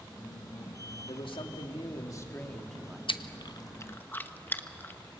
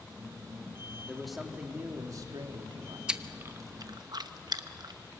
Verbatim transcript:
There was something new and strange in life.